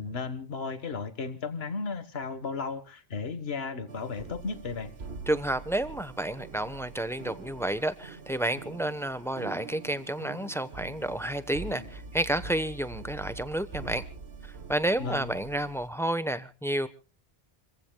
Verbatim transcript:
Nên bôi cái loại kem chống nắng á, sau bao lâu để da được bảo vệ tốt nhất vậy bạn? Trường hợp nếu mà bạn hoạt động ngoài trời liên tục như vậy đó, thì bạn cũng nên à, bôi lại cái kem chống nắng sau khoảng độ hai tiếng nè, ngay cả khi dùng cái loại chống nước nha bạn. Và nếu mà Vâng, bạn ra mồ hôi nè, nhiều